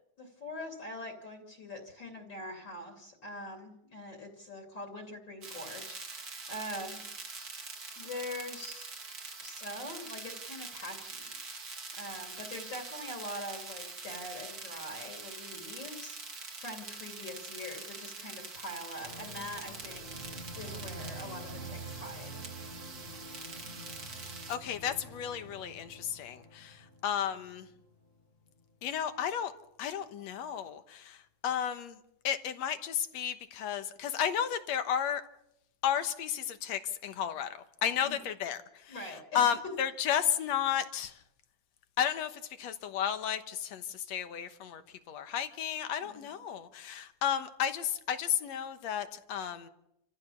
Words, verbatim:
The forest I like going to that's kind of near our house, um, and it's uh, called Wintergreen Gorge. Um, there's some, like it's kind of patchy, um, but there's definitely a lot of like dead and dry leaves from previous years that just kind of pile up, and that I think is where a lot of the ticks hide. Okay, that's really, really interesting. Um, you know, I don't, I don't know. Um, it, it might just be because, because I know that there are are species of ticks in Colorado. I know that they're there. Right. Um, they're just not. I don't know if it's because the wildlife just tends to stay away from where people are hiking. I don't know. Um, I just, I just know that. Um,